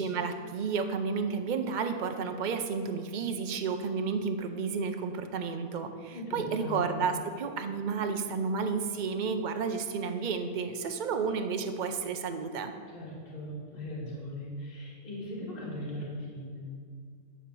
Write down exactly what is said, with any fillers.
Le malattie o cambiamenti ambientali portano poi a sintomi fisici o cambiamenti improvvisi nel comportamento. Poi ricorda, se più animali stanno male insieme, guarda gestione ambiente, se solo uno invece può essere salute. Certo, hai ragione. E se devo cambiare la routine